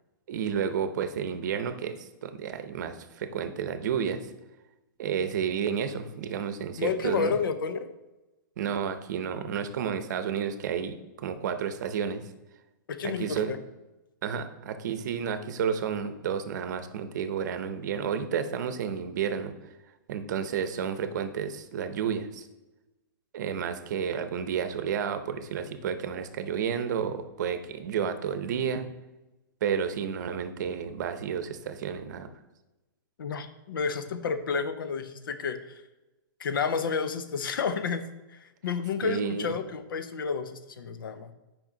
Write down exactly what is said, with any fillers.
Y luego, pues el invierno, que es donde hay más frecuentes las lluvias, eh, se divide en eso, digamos, en ¿No hay ciertos... primavera ni otoño? No, aquí no, no es como en Estados Unidos que hay como cuatro estaciones. Aquí en Aquí México solo, también. ajá, aquí sí, no, aquí solo son dos nada más, como te digo, verano, invierno. Ahorita estamos en invierno, entonces son frecuentes las lluvias, eh, más que algún día soleado, por decirlo así, puede que amanezca lloviendo, o puede que llueva todo el día, pero sí, normalmente va así dos estaciones nada más. No, me dejaste perplejo cuando dijiste que, que nada más había dos estaciones. Nu- Nunca había escuchado Sí, que un país tuviera dos estaciones nada más.